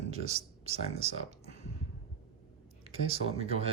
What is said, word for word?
and just sign this up. Okay, so let me go ahead